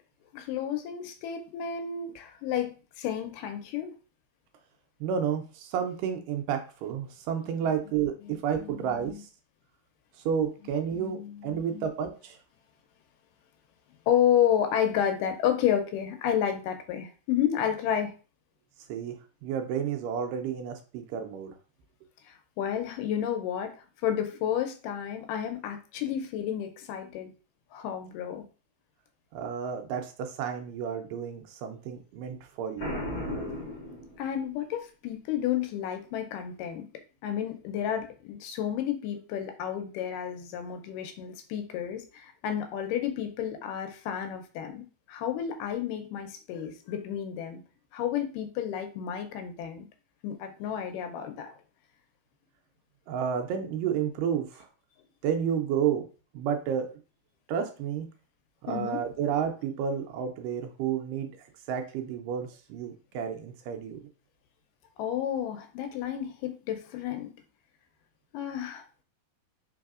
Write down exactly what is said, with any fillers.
Closing statement like saying thank you. No, no, something impactful. Something like uh, if I could rise. So, can you end with a punch? Oh, I got that. Okay, okay. I like that way. hmm I'll try. See, your brain is already in a speaker mode. Well, you know what? For the first time, I am actually feeling excited. Oh, bro. Uh, that's the sign you are doing something meant for you. And what if people don't like my content? I mean, there are so many people out there as uh, motivational speakers, and already people are fan of them. How will I make my space between them? How will people like my content? I have no idea about that. Uh, then you improve, then you grow. But uh, trust me, uh, Mm-hmm. there are people out there who need exactly the words you carry inside you. Oh, that line hit different. Ah,